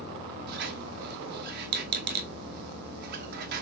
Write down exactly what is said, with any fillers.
(no speech)